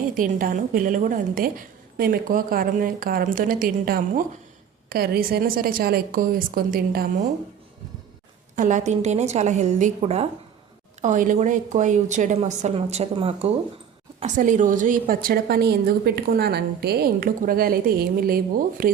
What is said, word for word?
తింటాను, పిల్లలు కూడా అంతే. మేము ఎక్కువ కారం కారంతోనే తింటాము. కర్రీస్ అయినా సరే చాలా ఎక్కువ వేసుకొని తింటాము. అలా తింటేనే చాలా హెల్దీ కూడా. ఆయిల్ కూడా ఎక్కువ యూజ్ చేయడం అస్సలు నచ్చదు మాకు. అసలు ఈరోజు ఈ పచ్చడి పని ఎందుకు పెట్టుకున్నానంటే ఇంట్లో కూరగాయలు అయితే ఏమీ లేవు. ఫ్రిడ్జ్